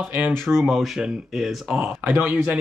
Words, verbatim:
and True Motion is off. I don't use any